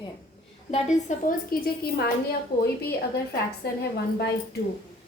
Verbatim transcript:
that is suppose कीजिए कि मान लिया कोई भी अगर फ्रैक्शन है वन बाई टू,